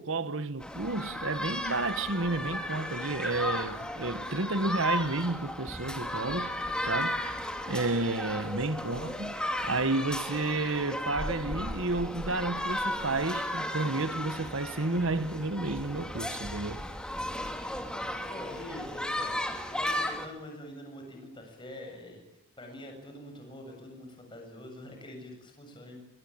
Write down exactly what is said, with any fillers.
cobro hoje no curso é bem baratinho mesmo, é bem conta ali, é, é trinta mil reais mesmo por pessoa que eu cobro, sabe? É bem conta. Aí você paga ali e eu garanto que você faz, prometo que você faz cem mil reais no primeiro mês no meu curso, entendeu? Mas eu ainda não botei muita fé, pra mim é tudo muito novo, é tudo muito fantasioso, eu não acredito que isso funcione